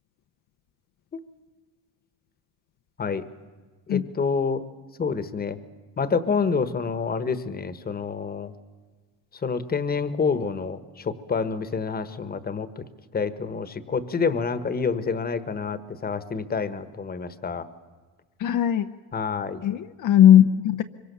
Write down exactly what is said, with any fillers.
はい。えっうん。と、そうですね。また今度、その、あれですね、その、その天然酵母の食パンの店の話もまたもっと聞きたいと思うし、こっちでもなんかいいお店がないかなって探してみたいなと思いました。はい。はーい。え、あの、また